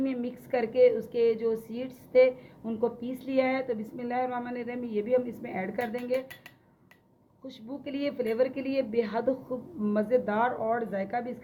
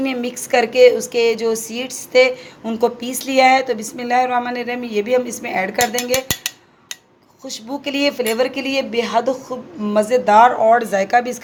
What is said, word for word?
में मिक्स करके उसके जो सीड्स थे उनको पीस लिया है। तो बिस्मिल्लाहिर्रहमानिर्रहीम ये भी हम इसमें ऐड कर देंगे। खुशबू के लिए, फ्लेवर के लिए बेहद खूब मज़ेदार और जायका भी